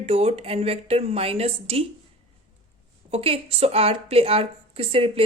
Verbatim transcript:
Dot N vector minus D. Okay, so are play are किससे replace